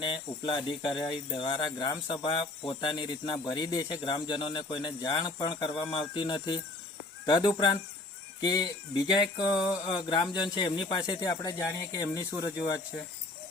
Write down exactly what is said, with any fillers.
ને ઉપલા અધિકારી દ્વારા ગ્રામસભા પોતાની રીતના ભરી દે છે, ગ્રામજનોને કોઈને જાણ પણ કરવામાં આવતી નથી। તદુપરાંત કે બીજા એક ગ્રામજન છે એમની પાસેથી આપણે જાણીએ કે એમની શું રજૂઆત છે।